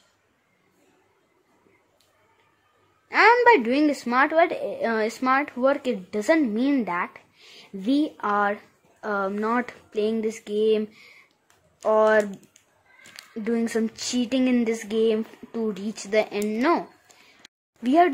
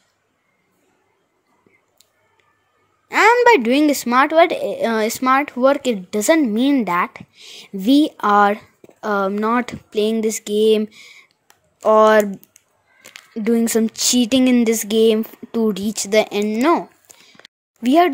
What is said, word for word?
And by doing smart work, uh, smart work, it doesn't mean that we are um, not playing this game or doing some cheating in this game to reach the end. No, we are